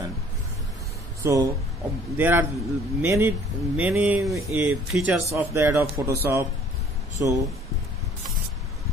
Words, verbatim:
So uh, there are many many uh, features of the Adobe Photoshop. So